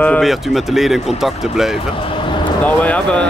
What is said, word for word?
Probeert u met de leden in contact te blijven? Nou, wij hebben